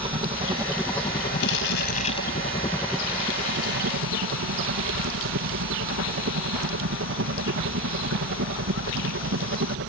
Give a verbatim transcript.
(no speech)